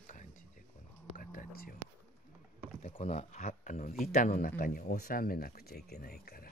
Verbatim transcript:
感じでこの形を。でこのはあの板の中に収めなくちゃいけないから。